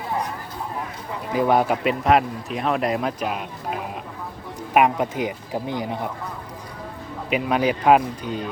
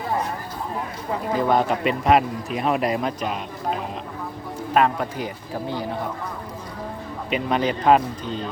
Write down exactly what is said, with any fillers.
เรียกว่ากับเป็นพันธุ์ที่เฮาได้มาจากต่างประเทศก็มีนะครับเป็นเมล็ดพันธุ์ที่